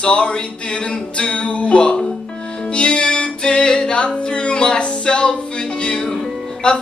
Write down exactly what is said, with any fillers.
Sorry, didn't do what you did. I threw myself at you.